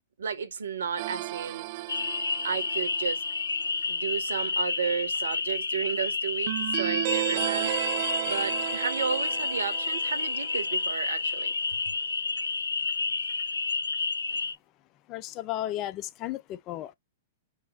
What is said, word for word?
like it's not as in I could just do some other subjects during those two weeks, so I never have. But have you always had the options? Have you did this before actually? First of all, yeah, this kind of people